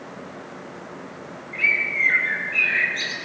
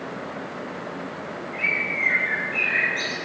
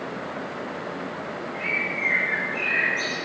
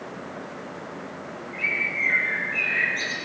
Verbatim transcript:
(no speech)